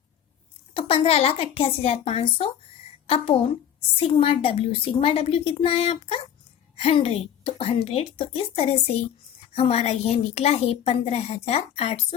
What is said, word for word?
तो पंद्रह लाख अट्ठासी हजार पाँच सौ upon sigma W, sigma W कितना है आपका हंड्रेड, तो हंड्रेड, तो इस तरह से हमारा यह निकला है पंद्रह हजार आठ सौ